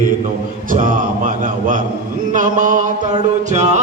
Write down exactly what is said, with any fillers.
చామన వర్ణమాతడు చా